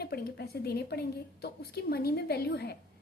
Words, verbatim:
पड़ेंगे, पैसे देने पड़ेंगे, तो उसकी मनी में वैल्यू है।